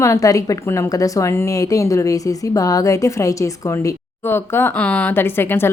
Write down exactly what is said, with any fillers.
మనం తరిగి పెట్టుకున్నాం కదా, సో అన్నీ అయితే ఇందులో వేసేసి బాగా అయితే ఫ్రై చేసుకోండి. ఒక థర్టీ సెకండ్స్